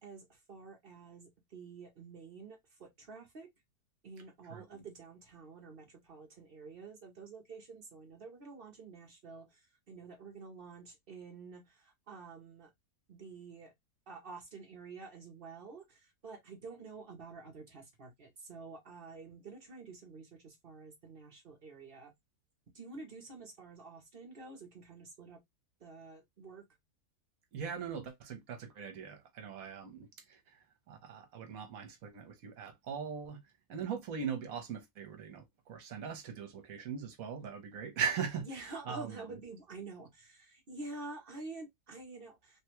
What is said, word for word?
as far as the main foot traffic in all Sure. of the downtown or metropolitan areas of those locations. So I know that we're going to launch in Nashville. I know that we're going to launch in um, the uh, Austin area as well, but I don't know about our other test markets. So I'm going to try and do some research as far as the Nashville area. Do you want to do some as far as Austin goes? We can kind of split up the work. Yeah, no, no, that's a that's a great idea. I know I um uh, I would not mind splitting that with you at all. And then hopefully, you know, it'd be awesome if they were to, you know, of course, send us to those locations as well. That would be great. Yeah, oh, that would um, be, I know. Yeah, I, I, you know,